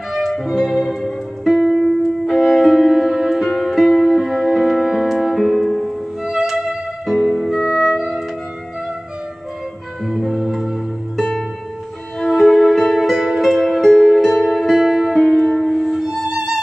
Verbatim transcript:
(no speech)